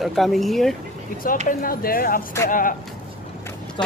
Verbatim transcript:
Are coming here. It's open now there upstairs. Uh,